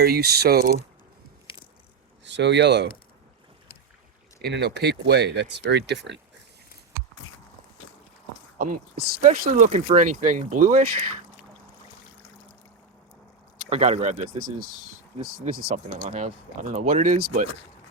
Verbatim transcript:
are you so, so yellow? In an opaque way, that's very different. I'm especially looking for anything bluish. I gotta grab this. This is this this is something I don't have. I don't know what it is, but